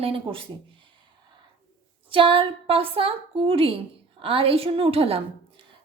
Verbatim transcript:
লাইনে করছি। চার পাঁচা কুড়ি, আর এই শূন্য উঠালাম,